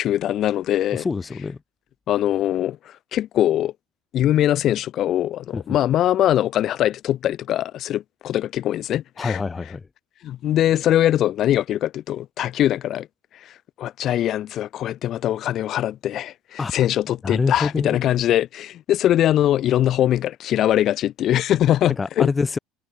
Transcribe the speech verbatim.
球団なので、そうですよね。あの、結構有名な選手とかを、あの、うんうん。まあまあまあなお金はたいて取ったりとかすることが結構多いんですね。はいはいはいはい。で、それをやると何が起きるかっていうと、他球団から、わジャイアンツはこうやってまたお金を払ってあ、選手を取っていったなるほみたいなど。感じで、で、それであの、いろんな方面から嫌われがちっていう。なんかあれですよ